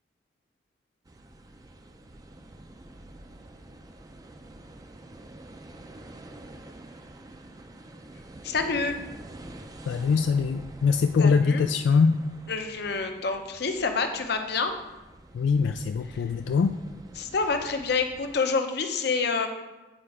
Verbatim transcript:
Salut. Salut, salut. Merci pour Salut. l'invitation. Je t'en prie, ça va, tu vas bien? Oui, merci beaucoup. Et toi? Ça va très bien. Écoute, aujourd'hui, c'est euh,